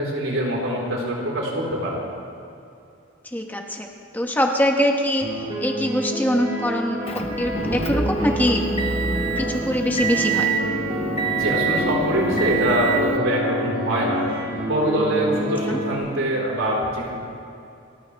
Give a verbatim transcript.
আসলে নিজের মতামতটা আসলে প্রকাশ করতে পারবে না। ঠিক আছে। তো সব জায়গায় কি একই গোষ্ঠী অনুকরণ ক এর একই রকম নাকি কিছু পরিবেশে বেশি হয়? জি, আসলে সব পরিবেশে এটা ওইভাবে একরকম হয় না। বড় দলের সদস্য আচ্ছা। থানতে বা যে